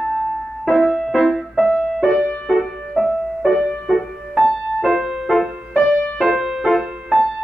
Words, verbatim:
(no speech)